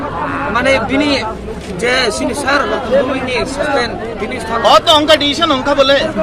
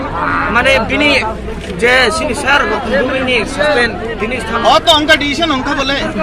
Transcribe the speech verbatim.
মানে তিনি যে স্যার তিনি থাকেন তিনি অত অঙ্কা ডিসিশন অঙ্কা বলে